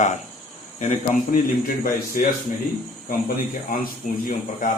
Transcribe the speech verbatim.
यानी company limited by shares में ही company के अंश पूंजियों प्रकार